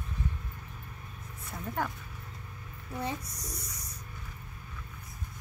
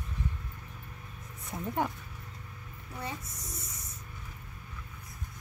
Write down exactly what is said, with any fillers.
Sound it out. Let's